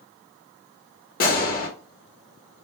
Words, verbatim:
(no speech)